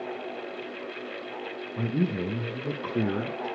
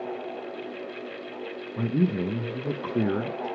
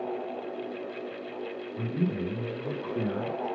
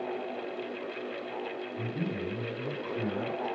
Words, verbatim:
Are you ready for clear